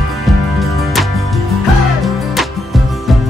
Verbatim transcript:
(no speech)